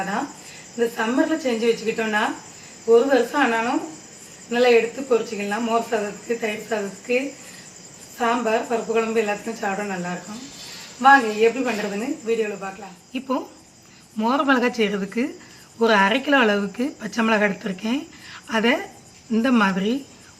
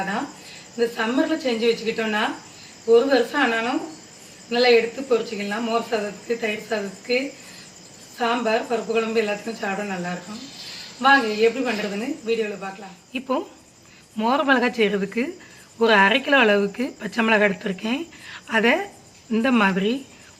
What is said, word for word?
அதான் இந்த சம்மரில் செஞ்சு வச்சுக்கிட்டோன்னா ஒரு வருஷம் ஆனாலும் நல்லா எடுத்து பொரிச்சிக்கலாம். மோர் சாதத்துக்கு, தயிர் சாதத்துக்கு, சாம்பார், பருப்பு குழம்பு எல்லாத்துக்கும் சாப்பிட நல்லாயிருக்கும். வாங்க எப்படி பண்ணுறதுன்னு வீடியோவில் பார்க்கலாம். இப்போது மோர் மிளகாய் செய்கிறதுக்கு ஒரு அரை கிலோ அளவுக்கு பச்சை மிளகாய் எடுத்திருக்கேன். அதை இந்த மாதிரி